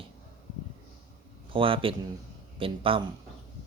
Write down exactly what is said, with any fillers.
เพราะว่าเป็นเป็นปั๊ม